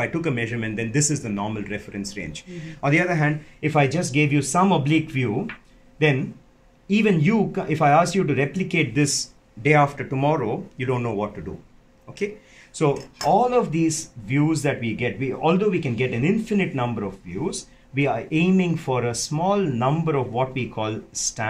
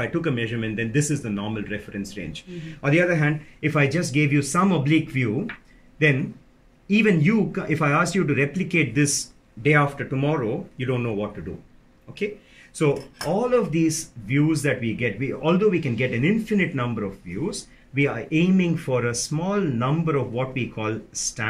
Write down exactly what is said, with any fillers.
I took a measurement, then this is the normal reference range. Mm-hmm. On the other hand, if I just gave you some oblique view, then even you, if I ask you to replicate this day after tomorrow, you don't know what to do. Okay? So all of these views that we get, we, although we can get an infinite number of views, we are aiming for a small number of what we call standard